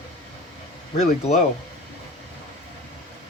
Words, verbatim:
really glow.